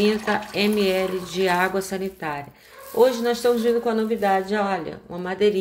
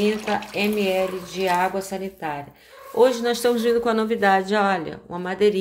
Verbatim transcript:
trinta mililitros de água sanitária. Hoje nós estamos vindo com a novidade, olha, uma madeirinha.